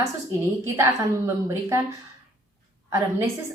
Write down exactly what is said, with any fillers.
kasus ini kita akan memberikan anamnesis